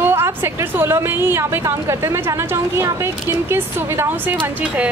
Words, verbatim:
तो आप सेक्टर सोलह में ही यहाँ पे काम करते हैं। मैं जानना चाहूँगी यहाँ पे किन किस सुविधाओं से वंचित है।